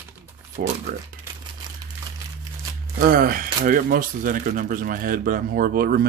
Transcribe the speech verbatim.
foregrip. Uh, I got most of the Zeniko numbers in my head, but I'm horrible at remembering.